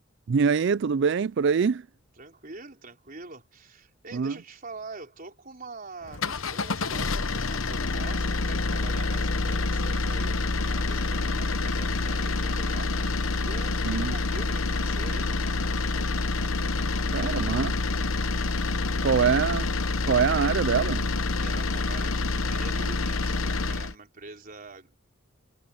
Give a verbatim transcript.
E aí, tudo bem por aí? Tranquilo, tranquilo. Ei, deixa eu Hum, te falar, eu tô com uma. Minha esposa vai se casar daqui a pouco, né? A gente vai trabalhar nessa empresa aí desde que começa a carreira profissional dela. E eu fiquei com uma hum. dúvida com você aí. Cara, massa. Qual é, qual é a área dela? Ela trabalha com engenharia de alimentos, né? Uma empresa